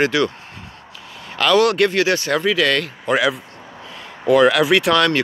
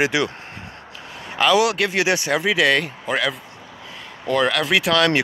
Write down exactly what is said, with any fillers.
to do. I will give you this every day or every, or every time you